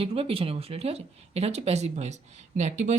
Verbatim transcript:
রূপে পিছনে বসলো, ঠিক আছে? এটা হচ্ছে প্যাসিভ ভয়েস। কিন্তু অ্যাক্টিভ ভয়েস